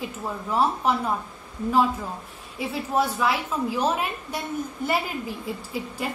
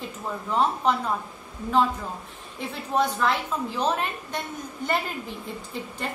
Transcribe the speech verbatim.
it were wrong or not, not wrong. If it was right from your end, then let it be. It, it definitely